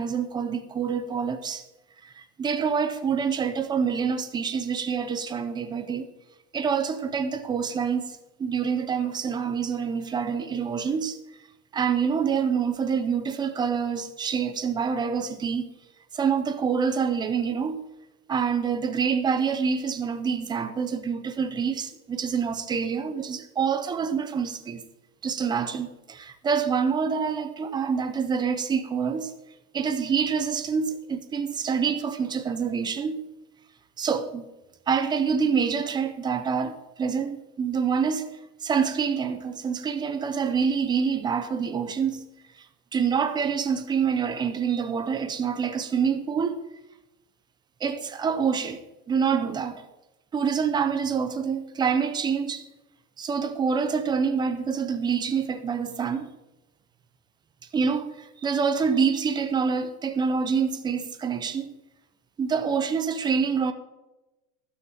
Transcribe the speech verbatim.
organism called the coral polyps. They provide food and shelter for millions of species which we are destroying day by day. It also protects the coastlines during the time of tsunamis or any flood and erosions. And you know they are known for their beautiful colors, shapes, and biodiversity. Some of the corals are living, you know, and uh, the Great Barrier Reef is one of the examples of beautiful reefs, which is in Australia, which is also visible from space. Just imagine. There's one more that I like to add, that is the Red Sea corals. It is heat resistance. It's been studied for future conservation. So, I'll tell you the major threat that are present. The one is sunscreen chemicals. Sunscreen chemicals are really, really bad for the oceans. Do not wear your sunscreen when you're entering the water. It's not like a swimming pool, it's a ocean. Do not do that. Tourism damage is also there. Climate change. So the corals are turning white because of the bleaching effect by the sun. You know, there's also deep sea technolo- technology and space connection. The ocean is a training ground